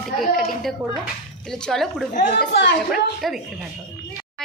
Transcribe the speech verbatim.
Cake কাটিংটা করবো। তাহলে চলো পুরো ভিডিওটা স্কিপ করে পুরো দেখতে থাকো।